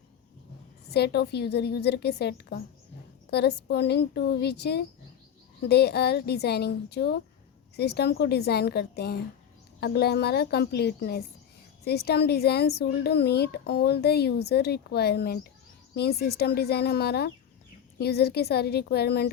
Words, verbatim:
Set of user, user के set का, corresponding to which they are designing, जो system को डिज़ाइन करते हैं। अगला है हमारा completeness, system design should meet all the user requirement, mean system design हमारा यूज़र की सारी रिक्वायरमेंट